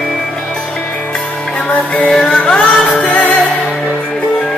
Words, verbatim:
Am I being lost?